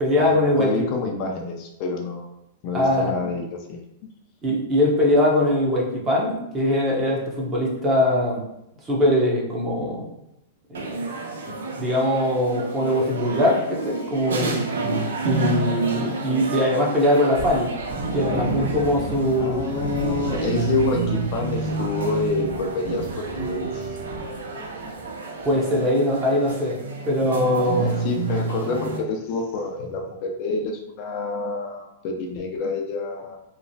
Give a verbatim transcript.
Peleaba con el Lo vi como Waikiki. imágenes, pero no, no he visto nada Ah, de él así. y, y él peleaba con el Huayquipán, que era, era este futbolista súper eh, como, eh, digamos, como de voz vulgar, ¿cachai? Como, y, y, y además peleaba con la Fanny, que era también como su... Ah, ese Huaquipan estuvo de por peleas portugués. Puede ser, ahí no, ahí no sé, pero... Sí, me acordé porque él estuvo con la mujer de él, es una pelinegra, ella